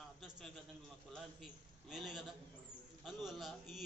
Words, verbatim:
అదృష్టమే కదండి, మా కులానికి మేలే కదా. అందువల్ల ఈ